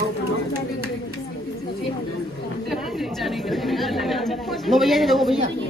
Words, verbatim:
वो भैया वो भैया